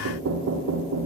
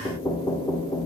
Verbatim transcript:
(no speech)